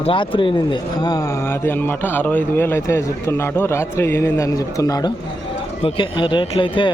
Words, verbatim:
రాత్రి ఈనింది అది అనమాట. అరవై ఐదు వేలు అయితే చెప్తున్నాడు. రాత్రి ఈనింది అని చెప్తున్నాడు. ఓకే, రేట్లు అయితే